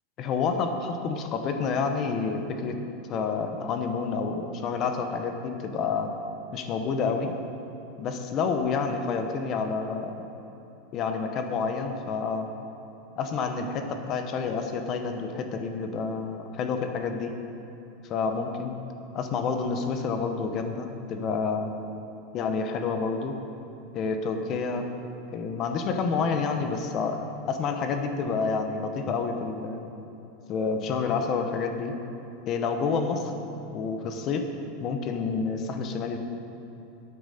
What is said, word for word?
هو احنا بحكم ثقافتنا يعني فكرة آه، الهاني مون أو شهر العسل والحاجات دي بتبقى مش موجودة قوي. بس لو يعني خيرتني على يعني مكان معين، فأسمع إن الحتة بتاعت شرق آسيا تايلاند والحتة دي بتبقى حلوة في الحاجات دي. فممكن أسمع برضو إن سويسرا برضو جامدة تبقى يعني حلوة برضو. إيه، تركيا. إيه، ما عنديش مكان معين يعني، بس أسمع الحاجات دي بتبقى يعني لطيفة قوي في ال- في في شهر العسل والحاجات دي. إيه، لو جوه مصر وفي الصيف ممكن الساحل الشمالي.